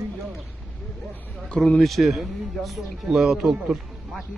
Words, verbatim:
Kırının içi sulayga tolup tur.